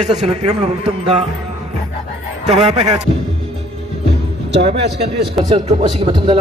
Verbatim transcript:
จะศิลปินเราตุ้งดาจะไว้ไปแค่จะไว้ไปแค่ secondary school กรุ๊ปอสิกิบัตุนดา